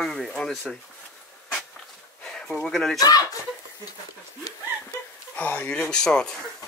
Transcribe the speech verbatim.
over it, honestly. Well, we're going to literally... Oh, you little sod.